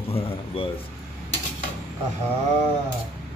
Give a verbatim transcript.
बस. आहा